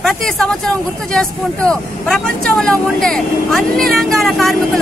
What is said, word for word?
ప్రతి సంవత్సరం గుర్తు చేసుకుంటూ ప్రపంచంలో ఉండే అన్ని రంగాల కార్మికులు